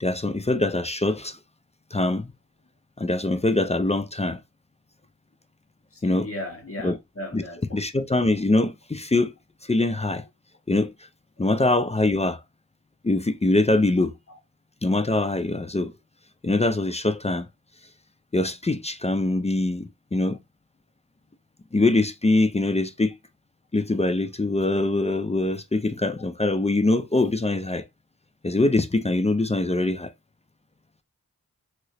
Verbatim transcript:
There are some effects that are short term and there are some effects that are long term. You know, Yeah, yeah, but yeah, the, yeah. the short term is, you know, you feel feeling high. You know, no matter how high you are, you fe- you later be low. No matter how high you are. So, you know, that's what the short term. Your speech can be, you know, the way they speak, you know, they speak little by little, uh, uh, uh, speaking kind some kind of way, you know, oh, this one is high. There's a way they speak and you know this one is already high.